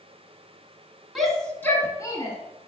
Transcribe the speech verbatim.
Mister Penis!